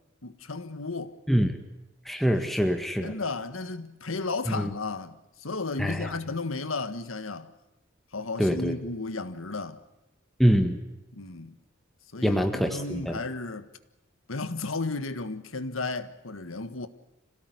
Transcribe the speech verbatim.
全无，嗯，是是是，真的，那是赔老惨嗯，了，所有的鱼虾哎，全都没了。你想想，好好辛辛对对，苦苦养殖的，嗯，嗯，所以也蛮可惜人生还的。是不要遭遇这种天灾或者人祸。